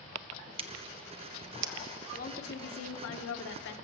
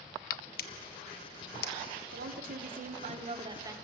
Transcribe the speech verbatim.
Volta più visivo, fallo proprio da aspetta.